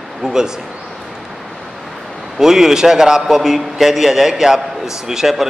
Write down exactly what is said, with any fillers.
Google से। कोई भी विषय अगर आपको अभी कह दिया जाए कि आप इस विषय पर